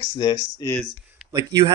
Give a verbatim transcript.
this is like you have